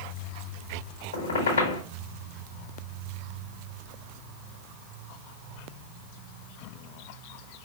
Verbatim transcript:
(no speech)